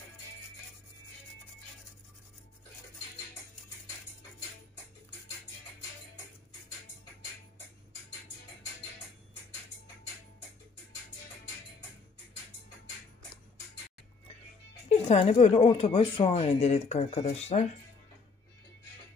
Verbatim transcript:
Bir tane böyle orta boy soğan rendeledik arkadaşlar.